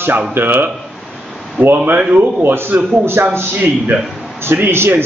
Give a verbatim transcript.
晓得，我们如果是互相吸引的，实力线